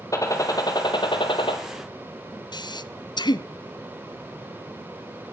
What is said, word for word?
(no speech)